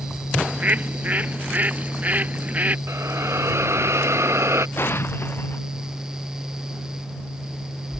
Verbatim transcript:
(no speech)